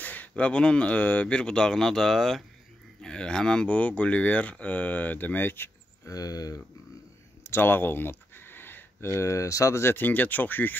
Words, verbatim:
Və bunun e, bir budağına da e, həmən bu Gulliver e, demək e, calaq olunub. E, sadəcə tingə çox yük